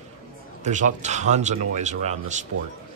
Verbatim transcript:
There's tons of noise around this sport.